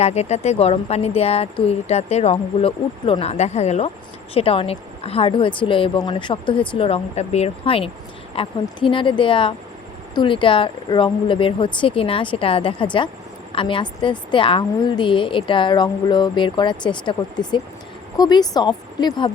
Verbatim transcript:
আগেরটাতে গরম পানি দেওয়া তুইটাতে রঙগুলো উঠলো না, দেখা গেল সেটা অনেক হার্ড হয়েছিল এবং অনেক শক্ত হয়েছিল, রঙটা বের হয়নি। এখন থিনারে দেয়া তুলিটা রঙগুলো বের হচ্ছে কি না সেটা দেখা যাক। আমি আস্তে আস্তে আঙুল দিয়ে এটা রঙগুলো বের করার চেষ্টা করতেছি। খুবই সফটলিভাবে